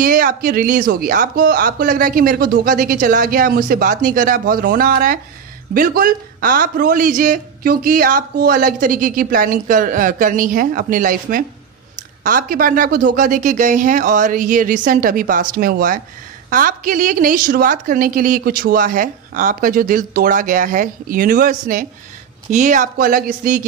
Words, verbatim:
ये आपकी रिलीज होगी। आपको आपको लग रहा है कि मेरे को धोखा देके चला गया, मुझसे बात नहीं कर रहा है, बहुत रोना आ रहा है, बिल्कुल आप रो लीजिए, क्योंकि आपको अलग तरीके की प्लानिंग कर करनी है अपनी लाइफ में। आपके पार्टनर आपको धोखा देके गए हैं और ये रिसेंट अभी पास्ट में हुआ है। आपके लिए एक नई शुरुआत करने के लिए कुछ हुआ है, आपका जो दिल तोड़ा गया है यूनिवर्स ने, ये आपको अलग इसलिए